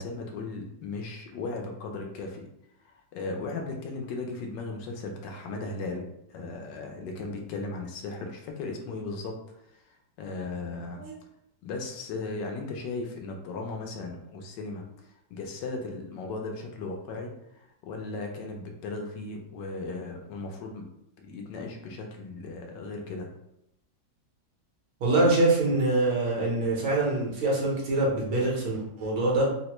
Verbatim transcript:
زي ما تقول مش واعي بالقدر الكافي. آه، واحنا بنتكلم كده جه في دماغي المسلسل بتاع حمادة هلال، آه، اللي كان بيتكلم عن السحر، مش فاكر اسمه ايه بالظبط. آه، بس آه، يعني انت شايف ان الدراما مثلا والسينما جسدت الموضوع ده بشكل واقعي، ولا كانت بتبالغ فيه و- والمفروض يتناقش بشكل آه، غير كده؟ والله انا شايف ان ان فعلا في افلام كتيره بتبالغ في الموضوع ده.